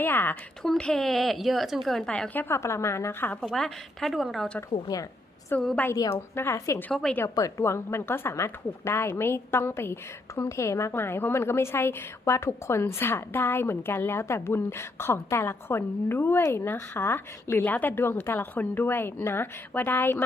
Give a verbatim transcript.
อย่าทุ่มเทเยอะจนเกินไปเอาแค่พอประมาณนะคะเพราะว่าถ้าดวงเราจะถูกเนี่ยซื้อใบเดียวนะคะเสี่ยงโชคใบเดียวเปิดดวงมันก็สามารถถูกได้ไม่ต้องไปทุ่มเทมากมายเพราะมันก็ไม่ใช่ว่าทุกคนจะได้เหมือนกันแล้วแต่บุญของแต่ละคนด้วยนะคะหรือแล้วแต่ดวงของแต่ละคนด้วยนะว่าได้